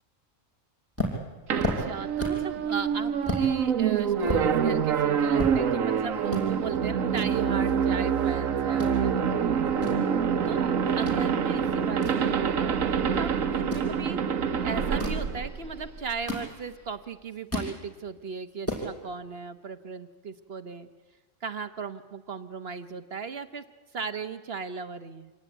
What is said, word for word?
अच्छा, तो मतलब अ, आपकी अ, स्टोरीज़ घर के सुन के लगता है कि मतलब वो जो बोलते हैं ना डाई हार्ड चाय फैन्स हैं आपके घर में। तो अगर मैं इसी बात पे कहूँ आपको, तो आपके घर में कभी ऐसा भी होता है कि मतलब चाय वर्सेस कॉफ़ी की भी पॉलिटिक्स होती है कि अच्छा कौन है, प्रेफ़रेंस किसको दें, कहाँ कॉम कॉम्प्रोमाइज़ होता है या फिर सारे ही चाय लवर ही हैं?